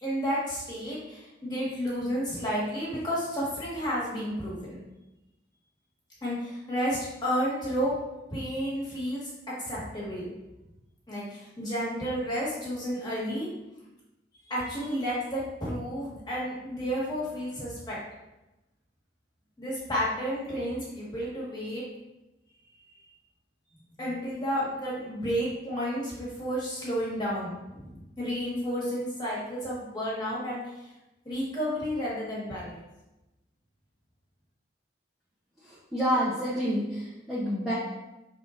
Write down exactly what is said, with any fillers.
In that state, guilt loosens slightly because suffering has been proven, and rest earned through pain feels acceptable. Like gentle rest chosen early actually lets that prove and therefore feel suspect. This pattern trains people to wait until the, the break points before slowing down, reinforcing cycles of burnout and recovery rather than balance. Yeah, exactly. Like